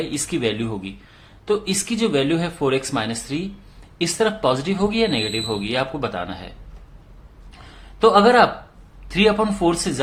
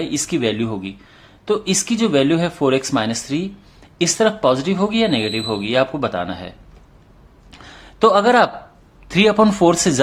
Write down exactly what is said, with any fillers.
इसकी वैल्यू होगी। तो इसकी जो वैल्यू है फोर एक्स माइनस थ्री, इस तरफ पॉजिटिव होगी या नेगेटिव होगी, आपको बताना है। तो अगर आप थ्री अपॉन फोर से